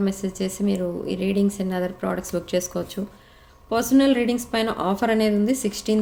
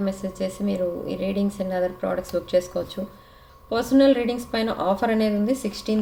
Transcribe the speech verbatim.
Message చేసి మీరు ఈ readings and other products book చేసుకోవచ్చు. పర్సనల్ రీడింగ్స్ పైన ఆఫర్ అనేది ఉంది. సిక్స్టీన్